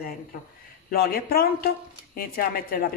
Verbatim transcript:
dentro. L'olio è pronto, iniziamo a mettere la